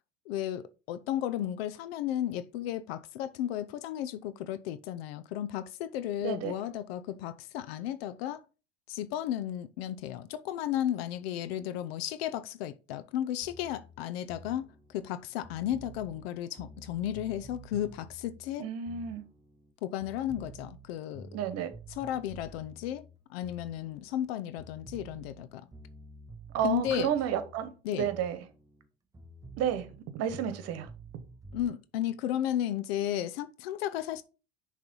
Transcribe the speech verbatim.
왜 어떤 거를 뭔가를 사면은 예쁘게 박스 같은 거에 포장해 주고 그럴 때 있잖아요. 그런 박스들을 네네. 모아다가 그 박스 안에다가 집어넣으면 돼요. 조그마한 만약에 예를 들어 뭐 시계 박스가 있다. 그럼 그 시계 아 안에다가 그 박스 안에다가 뭔가를 정 정리를 해서 그 박스째 음. 보관을 하는 거죠. 그 네네. 서랍이라든지 아니면은 선반이라든지 이런 데다가. 어 근데 그러면 약간 네. 네네. 네. 말씀해 주세요. 음 아니 그러면은 인제 상 상자가 사실